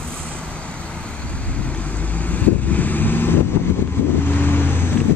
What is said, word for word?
(no speech)